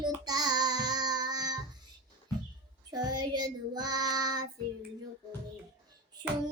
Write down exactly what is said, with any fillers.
lutar. Chorando a